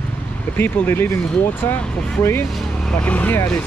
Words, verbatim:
The people, they live in water for free. Like in here, they